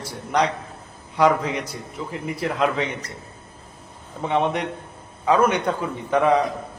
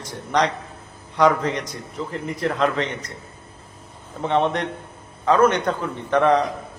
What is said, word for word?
নাক হাড় ভেঙেছে, চোখের নিচের হাড় ভেঙেছে, এবং আমাদের আরও নেতাকর্মী তারা